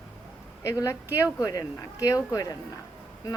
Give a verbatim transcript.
এগুলা কেউ করেন না, কেউ করেন না।